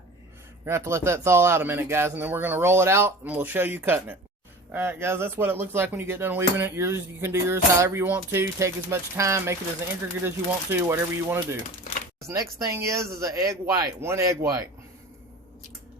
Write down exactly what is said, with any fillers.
We're gonna have to let that thaw out a minute, guys, and then we're gonna roll it out and we'll show you cutting it. Alright guys, that's what it looks like when you get done weaving it. Yours, you can do yours however you want to. Take as much time, make it as intricate as you want to, whatever you want to do. This next thing is, is an egg white, one egg white.